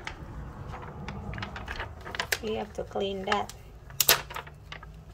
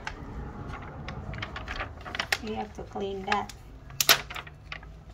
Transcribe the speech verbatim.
You have to clean that.